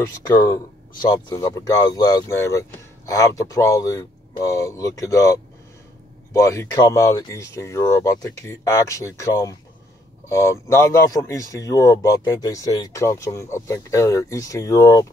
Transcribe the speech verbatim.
Pritzker something, I forgot his last name, and I have to probably uh, look it up. But he come out of Eastern Europe. I think he actually come, um, not not from Eastern Europe, but I think they say he comes from, I think, area of Eastern Europe